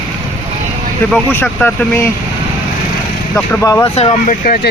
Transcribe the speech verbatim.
हे बघू शकता तुम्ही डॉक्टर बाबासाहेब आंबेडकरांच्या